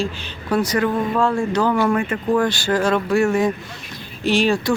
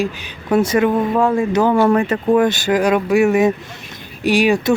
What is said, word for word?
Консервували вдома, ми також робили. І